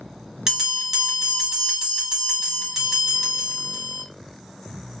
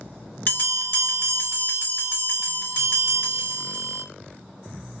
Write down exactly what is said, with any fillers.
(no speech)